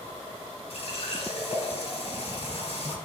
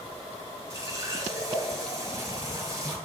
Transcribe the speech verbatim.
(no speech)